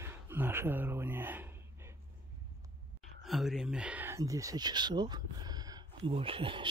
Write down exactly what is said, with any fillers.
наша Арония. А время десять часов, больше